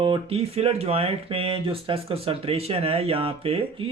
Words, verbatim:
तो T filler joint में जो स्ट्रेस कंसंट्रेशन है यहाँ पे